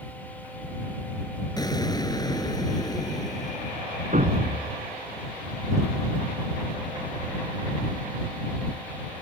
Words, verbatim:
(no speech)